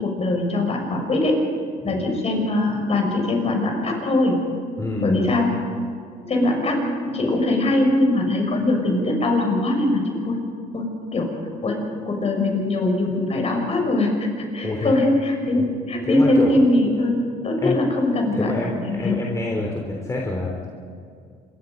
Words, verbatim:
cuộc đời cho toán quả quyết ấy là chỉ xem uh, toàn chỉ xem toàn đoạn cắt thôi. Ừ. Bởi vì sao? Xem đoạn cắt chị cũng thấy hay nhưng mà thấy có nhiều tình tiết đau lòng quá nên là chị không, không kiểu ôi, cuộc đời mình nhiều nhiều thứ phải đau quá rồi. Tôi đi xem phim thì tôi tốt nhất là không cần phải. Em, em, em nghe là tôi nhận xét là